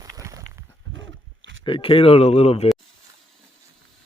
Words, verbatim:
It K O'd a little bit.